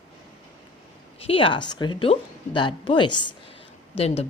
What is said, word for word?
He asked to that voice. Then the